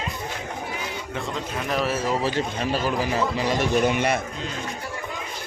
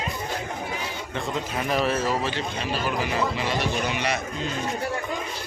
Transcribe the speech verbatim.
দেখো তো ঠান্ডা অবশ্যই ঠান্ডা করবে না, নাহলে গরম লাগে।